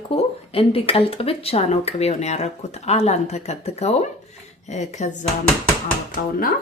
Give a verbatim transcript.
ኩ እንዲቀልጥ ብቻ ነው ቅቤውን ያረኩት አላንተ ከተከው ከዛም አውጣውና